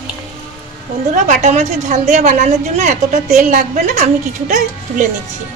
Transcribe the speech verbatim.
বন্ধুরা বাটা মাছের ঝাল দেওয়া বানানোর জন্য এতটা তেল লাগবে না, আমি কিছুটা তুলে নিচ্ছি।